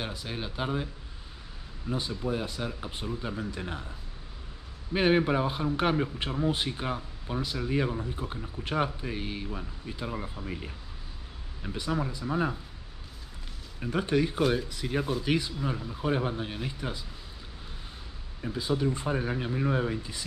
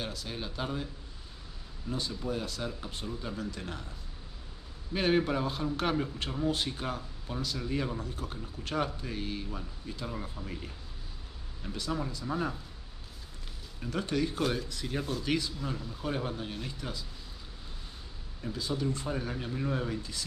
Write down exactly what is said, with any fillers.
A las seis de la tarde no se puede hacer absolutamente nada. Viene bien para bajar un cambio, escuchar música, ponerse al día con los discos que no escuchaste y bueno, y estar con la familia. ¿Empezamos la semana? Entró este disco de Siriaco Ortiz, uno de los mejores bandoneonistas. Empezó a triunfar en el año mil novecientos veinticinco.